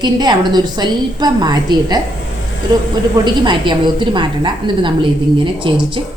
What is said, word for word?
ിൻ്റെ അവിടെ നിന്ന് ഒരു സ്വല്പം മാറ്റിയിട്ട് ഒരു ഒരു പൊടിക്ക് മാറ്റിയാൽ മതി, ഒത്തിരി മാറ്റണ്ട. എന്നിട്ട് നമ്മൾ ഇതിങ്ങനെ ചെരിച്ച്